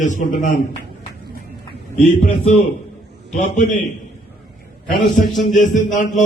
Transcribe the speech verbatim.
చేసుకుంటున్నాను. ఈ press club ని కన్స్ట్రక్షన్ చేసిన దాంట్లో